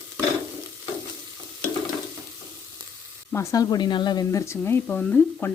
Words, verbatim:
மசால் பொடி நல்லா வெந்துருச்சுங்க. இப்போ வந்து